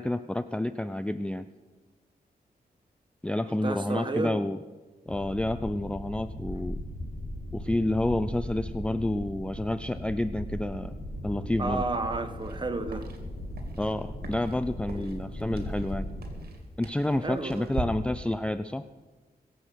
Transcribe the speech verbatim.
كده اتفرجت عليه كان عاجبني يعني. ليه علاقة انت اصلا بالمراهنات كده ايوه. و اه ليه علاقة بالمراهنات و... وفي اللي هو مسلسل اسمه برضو أشغال شقة جدا كده، كان لطيف برضو. اه عارفه، حلو ده. اه ده برضو كان من الأفلام الحلوة يعني. أنت شكلك ما اتفرجتش حلو. قبل كده على منتهى الصلاحية ده صح؟